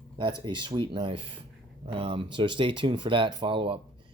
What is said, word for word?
That's a sweet knife. Um, so stay tuned for that follow-up